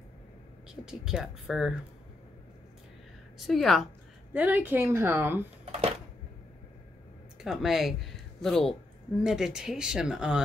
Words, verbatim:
Kitty cat fur. So yeah, then I came home, got my little meditation on.